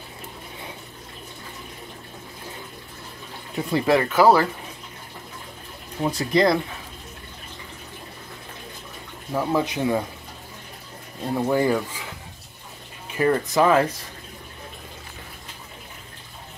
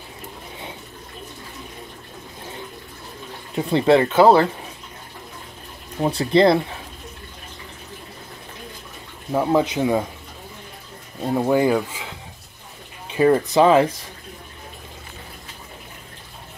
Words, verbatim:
Definitely better color. Once again, not much in the in the way of carat size.